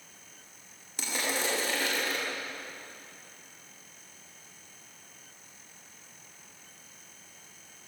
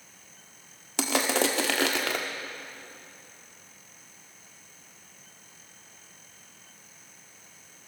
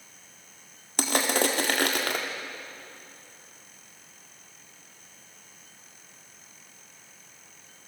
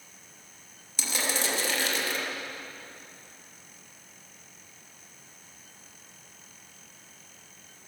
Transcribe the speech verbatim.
(no speech)